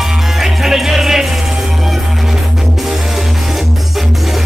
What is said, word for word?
¡Échale, Jerry!